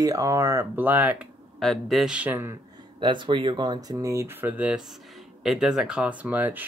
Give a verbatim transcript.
We are Black Edition. That's what you're going to need for this. It doesn't cost much.